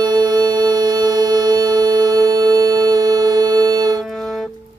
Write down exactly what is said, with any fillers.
(no speech)